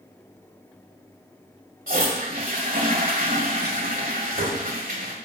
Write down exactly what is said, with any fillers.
(no speech)